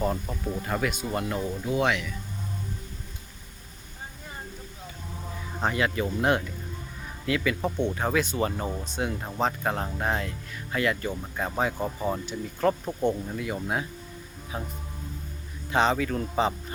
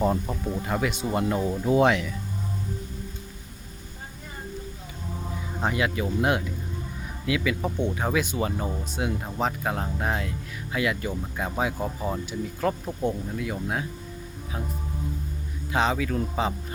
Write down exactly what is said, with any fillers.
พรพ่อปู่ท้าวเวสสุวรรณโนด้วยอาญาติโยมเนิร์ดนี่เป็นพ่อปู่ท้าวเวสสุวรรณโนซึ่งทางวัดกำลังได้ให้ญาติโยมมากราบไหว้ขอพรจะมีครบทุกองค์นะนิยมนะทั้งท้าววิรุณปับ